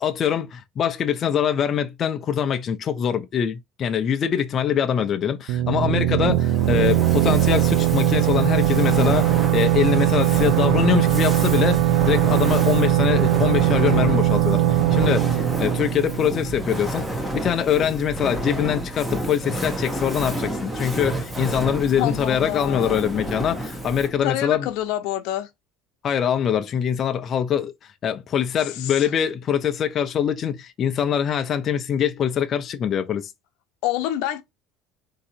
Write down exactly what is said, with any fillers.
atıyorum başka birisine zarar vermekten kurtarmak için çok zor, e, yani yüzde bir ihtimalle bir adam öldürüyor diyelim. Ama Amerika'da e, potansiyel suç makinesi olan herkesi mesela e, eline mesela silah davranıyormuş gibi yapsa bile direkt adama on beş tane on beş şarjör mermi boşaltıyorlar. Şimdi e, Türkiye'de proses yapıyor diyorsun. Bir tane öğrenci mesela cebinden çıkartıp polise silah çekse orada ne yapacaksın? Çünkü insanların üzerini tarayarak almıyorlar öyle bir mekana. Amerika'da Tarayarak mesela alıyorlar bu arada. Hayır, almıyorlar çünkü insanlar halka, yani polisler böyle bir protestoya karşı olduğu için insanlar ha sen temizsin geç polislere karşı çıkma diyor polis. Oğlum ben